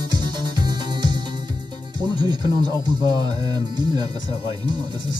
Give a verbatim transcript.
Und natürlich können wir uns auch über ähm, E-Mail-Adresse erreichen. Das ist